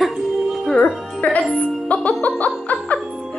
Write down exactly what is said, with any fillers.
pretzel.